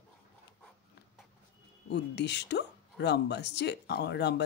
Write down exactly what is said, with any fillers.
উদ্দিষ্ট রম্বাস, যে রম্বাস